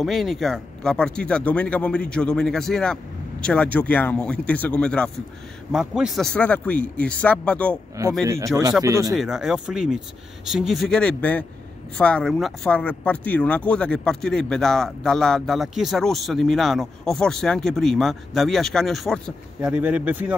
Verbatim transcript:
Domenica, la partita domenica pomeriggio, domenica sera ce la giochiamo, inteso come traffico, ma questa strada qui il sabato pomeriggio, eh sì, il sabato fine. sera è off limits, significherebbe far, una, far partire una coda che partirebbe da, dalla, dalla Chiesa Rossa di Milano o forse anche prima, da via Ascanio Sforza e arriverebbe fino a